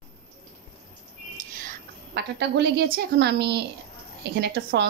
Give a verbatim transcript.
বাটারটা গলে গিয়েছে। এখন আমি এখানে একটা ফ্রন